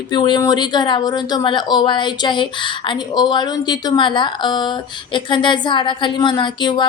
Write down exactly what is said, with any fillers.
पिवळी मोहरी घरावरून तुम्हाला ओवाळायची आहे आणि ओवाळून ती तुम्हाला एखाद्या झाडाखाली म्हणा किंवा